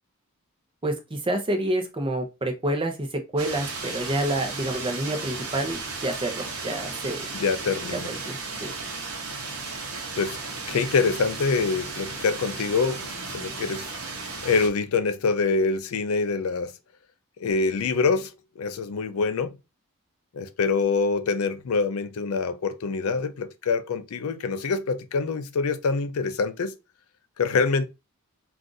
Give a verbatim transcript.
Pues, quizás series como precuelas y secuelas, pero ya la digamos, la línea principal ya cerró, ya se Ya ya terminó. volvió, sí. Pues, qué interesante platicar contigo, se ve que eres erudito en esto del cine y de las eh, libros, eso es muy bueno. Espero tener nuevamente una oportunidad de platicar contigo y que nos sigas platicando historias tan interesantes que realmen